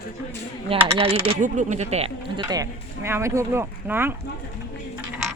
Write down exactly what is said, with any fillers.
อย่าอย่าอย่าทุบลูกมันจะแตกมันจะแตกไม่เอาไม่ทุบลูกน้อง